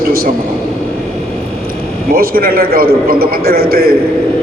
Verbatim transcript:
చూసాం మనం. మోసుకుని వెళ్ళడం కాదు, కొంతమంది అయితే